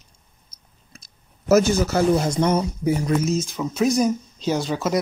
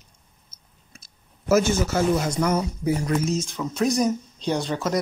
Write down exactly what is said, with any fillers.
Orji Okalu has now been released from prison. He has recorded